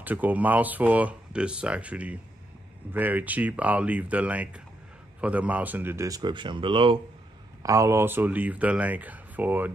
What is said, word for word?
optical mouse for. This is actually very cheap. I'll leave the link for the mouse in the description below. I'll also leave the link for